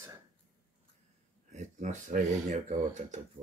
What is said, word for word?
Это настроение у кого-то тут.